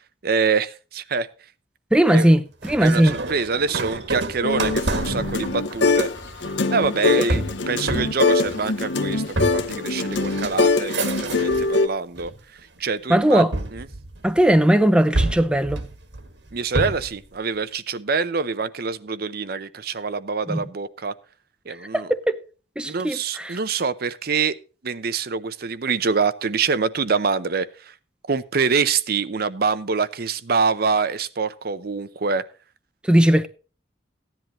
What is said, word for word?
Eh, cioè, Prima è, sì, è prima una sì. sorpresa. Adesso è un chiacchierone che fa un sacco di battute. Eh, vabbè, penso che il gioco serva anche a questo, per farti crescere quel carattere, caratterialmente parlando. Cioè, tu... Ma tu, ah, mm? a te hanno mai comprato il ciccio bello? Mia sorella sì, aveva il ciccio bello, aveva anche la sbrodolina che cacciava la bava dalla bocca. Io non, Che non schifo. s- non so perché vendessero questo tipo di giocattoli. Dice, ma tu da madre compreresti una bambola che sbava e sporca ovunque? Tu dici perché?